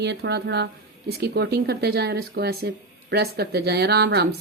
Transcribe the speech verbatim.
ये थोड़ा थोड़ा इसकी कोटिंग करते जाएं और इसको ऐसे प्रेस करते जाएं आराम आराम से।